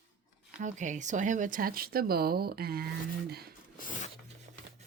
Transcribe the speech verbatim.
Okay, so I have attached the bow, and